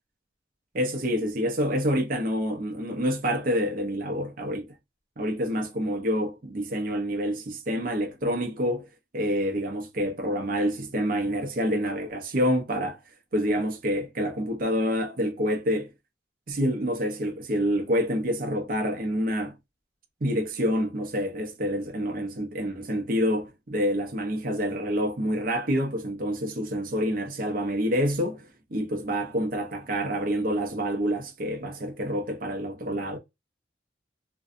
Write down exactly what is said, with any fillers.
Eso sí, eso sí, eso, eso ahorita no, no, no es parte de, de mi labor ahorita. Ahorita es más como yo diseño al nivel sistema electrónico, eh, digamos que programar el sistema inercial de navegación para, pues digamos que, que la computadora del cohete, si el- no sé, si el, si el cohete empieza a rotar en una dirección, no sé, este, en, en sen- en sentido de las manijas del reloj muy rápido, pues entonces su sensor inercial va a medir eso y pues va a contraatacar abriendo las válvulas que va a hacer que rote para el otro lado.